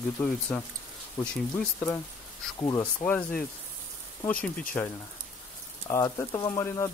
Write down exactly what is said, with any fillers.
Готовится очень быстро, шкура слазит. Очень печально. А от этого маринада